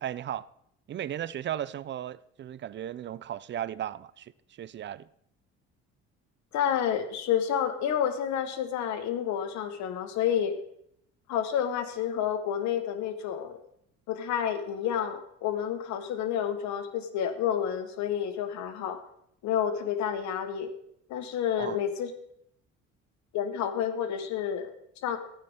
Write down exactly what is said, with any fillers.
哎，你好，你每天在学校的生活，就是感觉那种考试压力大吗？学学习压力？在学校，因为我现在是在英国上学嘛，所以考试的话，其实和国内的那种不太一样。我们考试的内容主要是写论文，所以就还好，没有特别大的压力。但是每哦，次研讨会或者是上